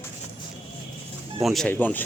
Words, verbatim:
bonsai bonsai